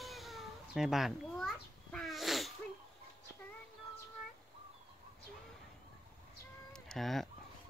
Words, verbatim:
ในบ้านฮะ